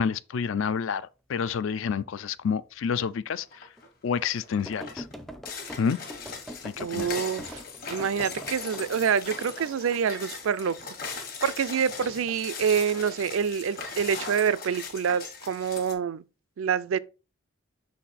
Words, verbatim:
les pudieran hablar, pero solo dijeran cosas como filosóficas o existenciales. ¿Mm? ¿Qué opinas? Uf, imagínate que eso, se- o sea, yo creo que eso sería algo súper loco. Porque si de por sí, eh, no sé, el, el, el hecho de ver películas como las de